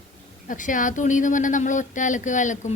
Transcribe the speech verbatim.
പക്ഷെ ആ തുണി എന്ന് പറഞ്ഞാൽ നമ്മൾ ഒറ്റ അലക്ക് അലക്കും